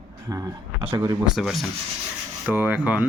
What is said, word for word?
হ্যাঁ, আশা করি বুঝতে পারছেন। তো এখন